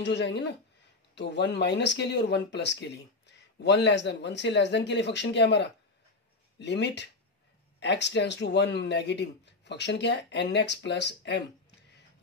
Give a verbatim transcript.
हो जाएंगे ना, तो वन माइनस के लिए और वन प्लस के लिए, वन लेस देन, वन से लेस देन के लिए फंक्शन क्या है हमारा, limit x tends to one negative, function क्या है एन एक्स प्लस एम,